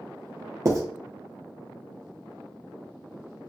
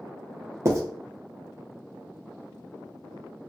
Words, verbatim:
(no speech)